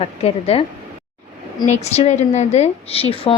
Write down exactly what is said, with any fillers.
വയ്ക്കരുത്. നെക്സ്റ്റ് വരുന്നത് ഷിഫോൺ